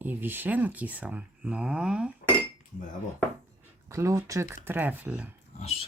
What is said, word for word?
I wisienki są. No. Brawo. Kluczyk trefl. Aż